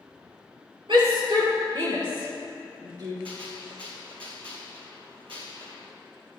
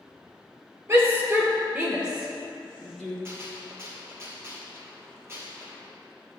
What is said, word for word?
Mister Penis. Dude.